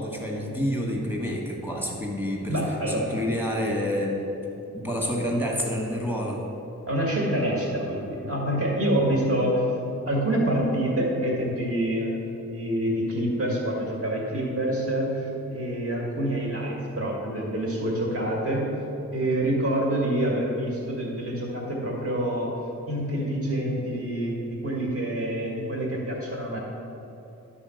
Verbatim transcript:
cioè il dio dei playmaker quasi, quindi per Beh, sottolineare un po' la sua grandezza nel, nel ruolo. È una scelta lecita, quindi, no? Perché io ho visto alcune partite ai tempi di, di Clippers, quando giocava ai Clippers, e alcuni highlights proprio de- delle sue giocate. E ricordo di aver visto de- delle giocate proprio intelligenti, di quelli che, di quelle che piacciono a me.